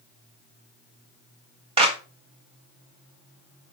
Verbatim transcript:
(no speech)